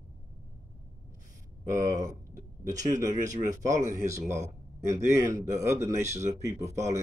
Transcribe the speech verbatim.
uh, the children of Israel following his law, and then the other nations of people following